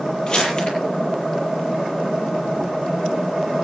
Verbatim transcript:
(no speech)